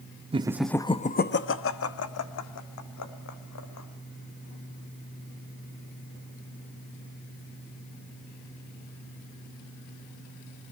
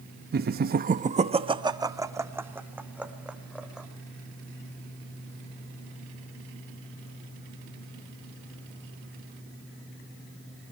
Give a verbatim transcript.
(no speech)